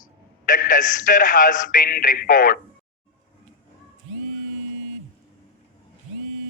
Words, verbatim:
The tester has been reported.